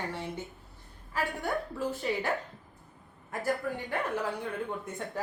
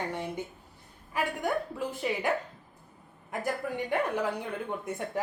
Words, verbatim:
Nine ninety. അടുത്തത് blue shade അജർ പ്രിന്റിൻ്റെ നല്ല ഭംഗിയുള്ളൊരു കുർത്തി സെറ്റ്.